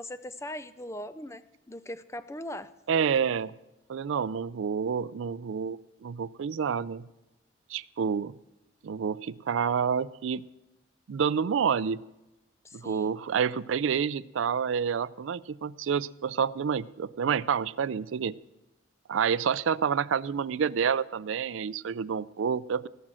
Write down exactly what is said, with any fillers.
você ter saído logo, né? Do que ficar por lá. É, falei, não, não vou, não vou, não vou coisar, né? Tipo, não vou ficar aqui dando mole. Vou... Aí eu fui pra igreja e tal, aí ela falou, não, o que aconteceu? O pessoal, eu falei, mãe, eu falei, mãe, calma, espera aí, não sei o quê. Aí só acho que ela tava na casa de uma amiga dela também, aí isso ajudou um pouco. Eu falei,